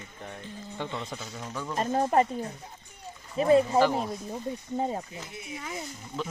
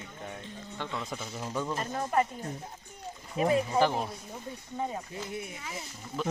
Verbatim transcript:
काय सर थोडासा टाकतो बघ बघ अरे नो पार्टी हे बघ खाऊ वीडियो भेटणार आहे आपल्याला